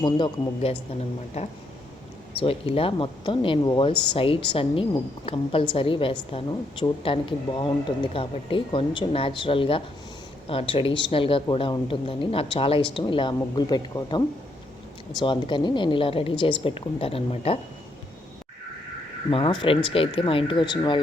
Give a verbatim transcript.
ముందు ఒక ముగ్గు వేస్తాను అనమాట. సో ఇలా మొత్తం నేను వాల్స్ సైడ్స్ అన్నీ ముగ్గు కంపల్సరీ వేస్తాను. చూడటానికి బాగుంటుంది కాబట్టి, కొంచెం న్యాచురల్గా ట్రెడిషనల్గా కూడా ఉంటుందని నాకు చాలా ఇష్టం ఇలా ముగ్గులు పెట్టుకోవటం. సో అందుకని నేను ఇలా రెడీ చేసి పెట్టుకుంటాను అనమాట. మా ఫ్రెండ్స్కి అయితే, మా ఇంటికి వచ్చిన వాళ్ళు